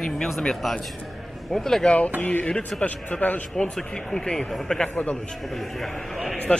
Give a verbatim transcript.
Em menos da metade. Muito legal. E eu digo que você está você tá expondo isso aqui com quem, então? Vou pegar a cor da luz. Cor da luz, você tá